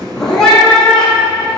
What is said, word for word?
(no speech)